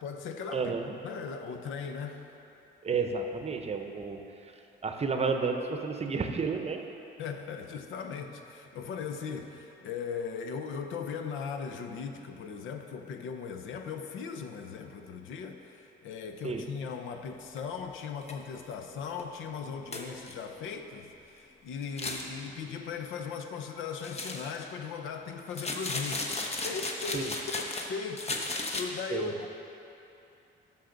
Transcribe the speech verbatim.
Pode ser que ela pegue, Aham. né? O trem, né? Exatamente. É, o, a fila vai andando se você não seguir a fila, né? Justamente. Eu falei assim, é, eu estou vendo na área jurídica, por exemplo, que eu peguei um exemplo, eu fiz um exemplo outro dia, é, que eu Sim. tinha uma petição, tinha uma contestação, tinha umas audiências já feitas, e, e pedi para ele fazer umas considerações finais que o advogado tem que fazer para o juiz. Feito. Daí eu